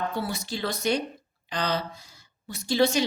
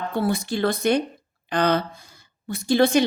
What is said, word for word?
आपको मुश्किलों से आ, मुश्किलों से